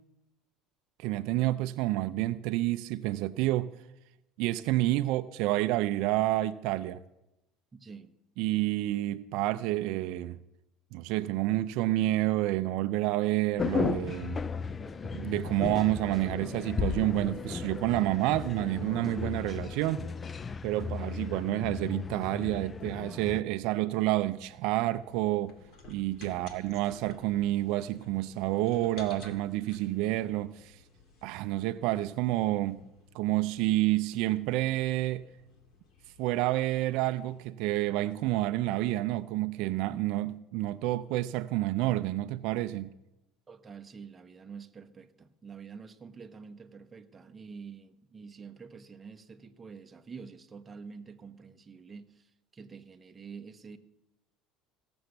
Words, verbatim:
que me ha tenido pues como más bien triste y pensativo, y es que mi hijo se va a ir a vivir a Italia. Sí. Y, parce, eh, no sé, tengo mucho miedo de no volver a verlo, de, de cómo vamos a manejar esta situación. Bueno, pues yo con la mamá manejo una muy buena relación, pero parce, igual no deja de ser Italia, deja de ser, es al otro lado del charco, y ya él no va a estar conmigo así como está ahora, va a ser más difícil verlo. Ah, no sé, parce, es como, como si siempre fuera a ver algo que te va a incomodar en la vida, ¿no? Como que na- no, no todo puede estar como en orden, ¿no te parece? Total, sí, la vida no es perfecta, la vida no es completamente perfecta y, y siempre pues tiene este tipo de desafíos y es totalmente comprensible que te genere ese